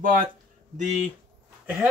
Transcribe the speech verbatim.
but the